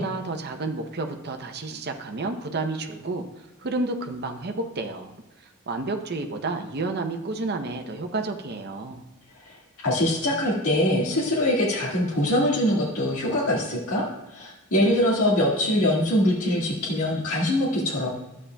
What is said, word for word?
더 작은 목표부터 다시 시작하면 부담이 줄고 흐름도 금방 회복돼요. 완벽주의보다 유연함이 꾸준함에 더 효과적이에요. 다시 시작할 때 스스로에게 작은 보상을 주는 것도 효과가 있을까? 예를 들어서 며칠 연속 루틴을 지키면 간식 먹기처럼.